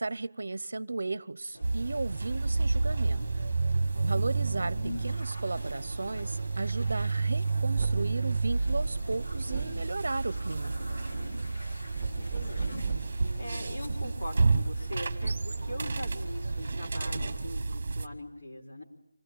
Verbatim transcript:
estar reconhecendo erros e ouvindo sem julgamento. Valorizar pequenas colaborações ajuda a reconstruir o vínculo aos poucos e melhorar o clima. É, eu concordo com você, até porque eu já vi isso em trabalho lá na empresa, né?